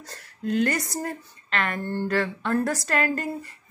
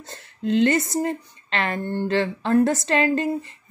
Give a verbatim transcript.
listening and uh, understanding